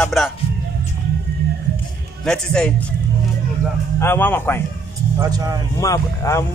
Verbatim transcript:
Abra. Let's say. I want my coin.